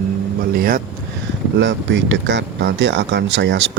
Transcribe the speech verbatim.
melihat lebih dekat. Nanti akan saya